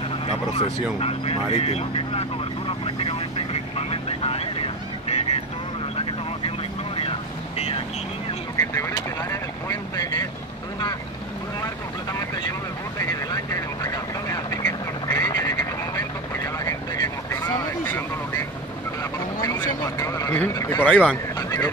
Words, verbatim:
la procesión marítima. Y aquí lo que se ve desde el área del puente es una, un mar completamente lleno de botes y de lanchas y de embarcaciones, así que es increíble. En estos momentos pues ya la gente emocionada esperando lo que es la procesión del paseo de la Virgen. Y por ahí van.